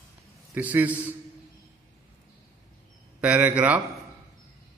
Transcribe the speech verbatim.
This is paragraph